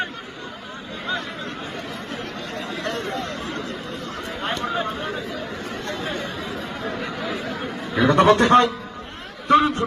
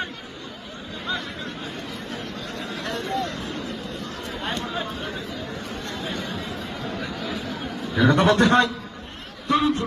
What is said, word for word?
এটা কথা বলতে হয়।